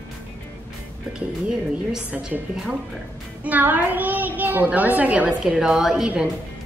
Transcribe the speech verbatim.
Look at you, you're such a big helper. Now we're gonna get Hold on a second, let's get it all even.